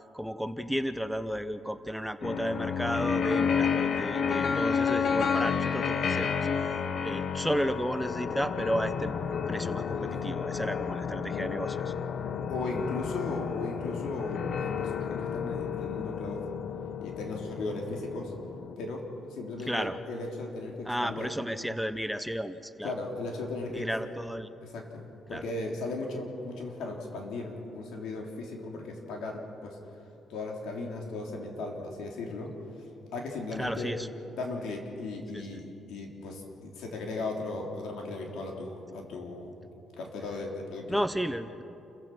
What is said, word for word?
como compitiendo y tratando de obtener una cuota de mercado de, de, de todo eso. Y bueno, para nosotros te ofrecemos eh, solo lo que vos necesitas, pero a este precio más competitivo. Esa era como la estrategia de negocios. O incluso, o incluso personas que no están en el mundo cloud y tengan sus servidores físicos, pero simplemente claro. el hecho de tener que... Ah, por eso me decías lo de migraciones. Claro, claro el hecho de tener que... migrar todo el... Exacto. Claro. Porque sale mucho, mucho más caro expandir un servidor físico porque es pagar pues, todas las cabinas, todo ese metal, por así decirlo, a que simplemente claro, sí, eso. darle un clic y, sí, y, sí. y pues se te agrega otro, otra máquina virtual a tu, a tu cartera de, de productos. No, sí. Le...